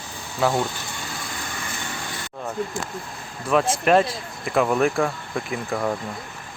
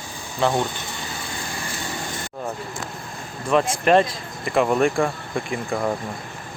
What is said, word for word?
на гурт. двадцять п'ять, така велика пекінка гарна.